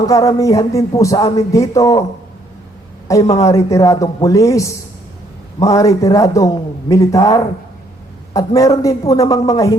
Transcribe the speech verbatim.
Ang karamihan din po sa amin dito ay mga retiradong pulis, mga retiradong militar, at meron din po namang mga